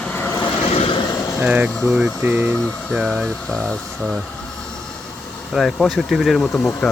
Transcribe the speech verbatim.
এক দুই তিন চার পাঁচ ছয় প্রায় পঁয়ষট্টি ফিটের মতো মুখটা।